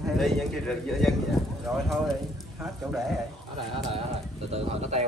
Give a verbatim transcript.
Đi dân kia rừng dân vậy. Rồi thôi đi, hết chỗ để rồi. Ở đây, ở đây, ở đây. Từ từ thôi nó teo.